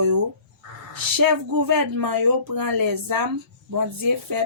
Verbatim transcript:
Chef gouvernement yo prend les armes, bon Dieu fait